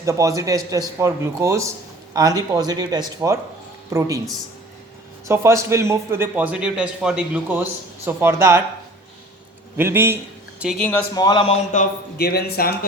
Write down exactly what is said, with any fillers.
the positive test for glucose and the positive test for proteins. So first we'll move to the positive test for the glucose. So for that we'll be taking a small amount of given sample